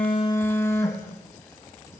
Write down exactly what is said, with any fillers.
(no speech)